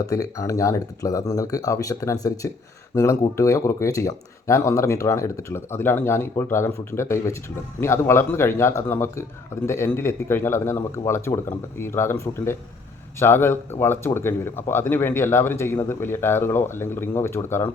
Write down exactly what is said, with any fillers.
ത്തിൽ ആണ് ഞാൻ എടുത്തിട്ടുള്ളത്. അത് നിങ്ങൾക്ക് ആവശ്യത്തിനനുസരിച്ച് നീളം കൂട്ടുകയോ കുറയ്ക്കുകയോ ചെയ്യാം. ഞാൻ ഒന്നര മീറ്ററാണ് എടുത്തിട്ടുള്ളത്. അതിലാണ് ഞാൻ ഇപ്പോൾ ഡ്രാഗൺ ഫ്രൂട്ടിൻ്റെ തൈ വെച്ചിട്ടുള്ളത്. ഇനി അത് വളർന്നു കഴിഞ്ഞാൽ അത് നമുക്ക് അതിൻ്റെ എൻഡിൽ എത്തിക്കഴിഞ്ഞാൽ അതിനെ നമുക്ക് വളച്ചു കൊടുക്കണം. ഈ ഡ്രാഗൺ ഫ്രൂട്ടിൻ്റെ ശാഖ വളച്ചു കൊടുക്കേണ്ടി വരും. അപ്പോൾ അതിന് വേണ്ടി എല്ലാവരും ചെയ്യുന്നത് വലിയ ടയറുകളോ അല്ലെങ്കിൽ റിങ്ങോ വെച്ച് കൊടുക്കാറാണ്.